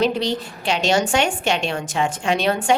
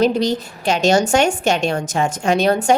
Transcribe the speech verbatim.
ఏంటివి? Cation size, cation charge, అనియాన్ size